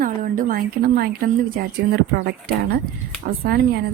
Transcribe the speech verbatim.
നാളുകൊണ്ട് വാങ്ങിക്കണം വാങ്ങിക്കണം എന്ന് വിചാരിച്ചിരുന്നൊരു പ്രൊഡക്റ്റാണ്. അവസാനം ഞാനത്